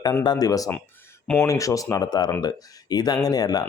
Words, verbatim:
രണ്ടാം ദിവസം morning shows നടത്താറുണ്ട്. ഇതങ്ങനെയല്ല,